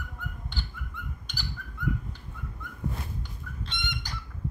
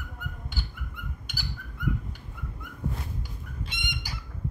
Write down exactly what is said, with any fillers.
(no speech)